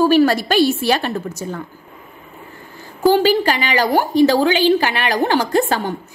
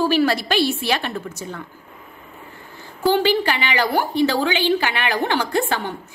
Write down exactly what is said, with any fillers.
qவின் மதிப்பை ஈஸியா கண்டுபிடிச்சிடலாம். கூம்பின் கன அளவும் இந்த உருளையின் கன அளவும் நமக்கு சமம்.